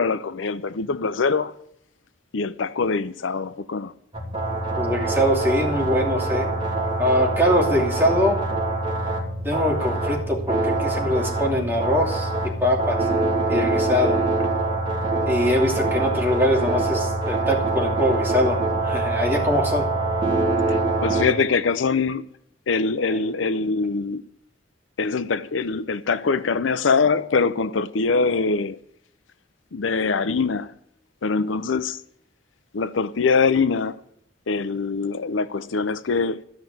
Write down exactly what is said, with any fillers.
la comida, el taquito placero y el taco de guisado, ¿a poco no? Los de guisado, sí, muy buenos, eh. Uh, Carlos de guisado, tengo el conflicto porque aquí siempre les ponen arroz y papas y el guisado. Y he visto que en otros lugares nomás es el taco con el pollo guisado. ¿Allá cómo son? Pues fíjate que acá son el, el, el, es el, ta- el, el taco de carne asada, pero con tortilla de, de harina. Pero entonces, la tortilla de harina, el, la cuestión es que